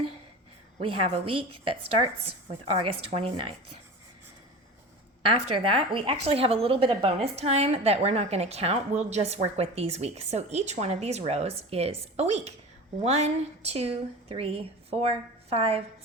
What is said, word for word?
we have a week that starts with August twenty-ninth. After that, we actually have a little bit of bonus time that we're not going to count. We'll just work with these weeks. So each one of these rows is a week. One, two, three, four, five,